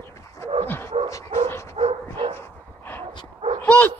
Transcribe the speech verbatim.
Bus!